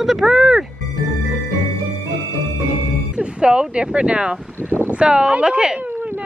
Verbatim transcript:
The bird. This is so different now. So I look at